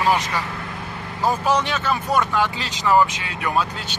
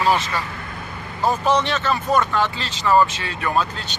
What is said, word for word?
Немножко. Но вполне комфортно, отлично вообще идем, отлично.